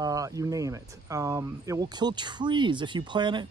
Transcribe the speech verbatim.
uh, you name it. Um, it will kill trees if you plant it